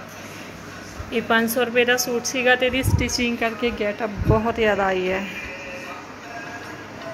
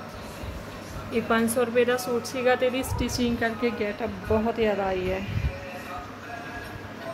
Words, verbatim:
ਇਹ ਪੰਜ सौ रुपये का सूट सीगा ते दी स्टिचिंग करके गेटअप बहुत ज़्यादा आई है।